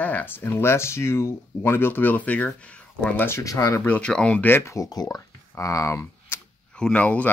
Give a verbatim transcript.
fast, unless you want to be able to build a figure, or unless you're trying to build your own Deadpool core. Um, who knows?